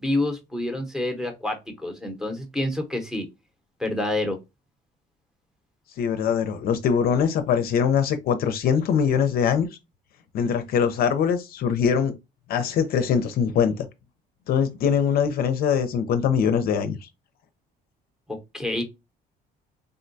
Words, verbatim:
vivos pudieron ser acuáticos. Entonces pienso que sí, verdadero. Sí, verdadero. Los tiburones aparecieron hace cuatrocientos millones de años, mientras que los árboles surgieron hace trescientos cincuenta. Entonces tienen una diferencia de cincuenta millones de años. Ok,